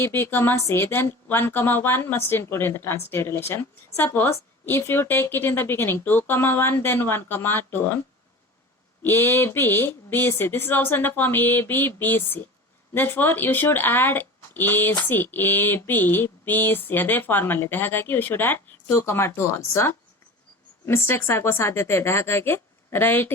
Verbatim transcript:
b comma c, then one comma one must include in the transitive relation. Suppose if you take it in the beginning two comma one, then one comma two, a b b c, this is also in the form a b b c. Therefore you should add a c, a b b c, ಅದೇ formal ಇದೆ. ಹಾಗಾಗಿ you should add two comma two also. Mistakes ಆಗುವ ಸಾಧ್ಯತೆ ಇದೆ. ಹಾಗಾಗಿ right